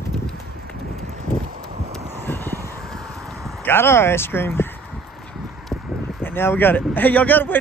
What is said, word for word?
Got our ice cream. And now we got it. Hey, y'all gotta wait.